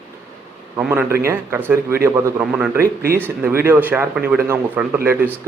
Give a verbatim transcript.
ரொம்ப நன்றிங்க. கடைசி வரைக்கும் வீடியோ பார்த்ததுக்கு ரொம்ப நன்றி. ப்ளீஸ் இந்த வீடியோவை ஷேர் பண்ணி விடுங்க உங்கள் ஃப்ரெண்ட் ரிலேட்டிவ்ஸ்க்கு.